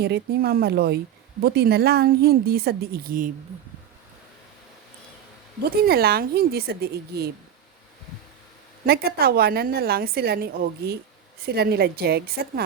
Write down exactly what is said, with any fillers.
Irit ni Mama Loy, buti na lang hindi sa diigib. Buti na lang hindi sa diigib. Nagkatawanan na lang sila ni Ogie, sila nila Jegs at